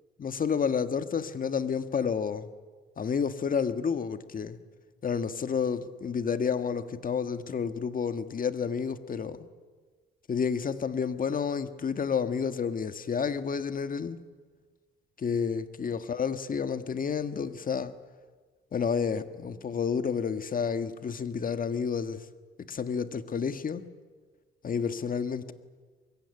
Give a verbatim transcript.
No solo para la torta, sino también para los amigos fuera del grupo, porque claro, nosotros invitaríamos a los que estamos dentro del grupo nuclear de amigos, pero sería quizás también bueno incluir a los amigos de la universidad que puede tener él, que, que ojalá lo siga manteniendo, quizás, bueno, es un poco duro, pero quizás incluso invitar amigos, ex amigos del colegio, a mí personalmente.